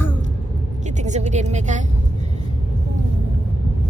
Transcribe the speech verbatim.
คิดถึงสวีเดนไหมคะ